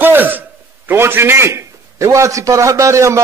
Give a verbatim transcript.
Kuz, tuonchini. Ewati para habari amba